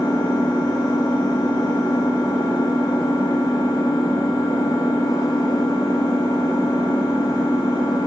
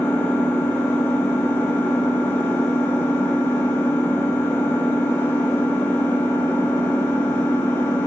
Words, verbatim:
(no speech)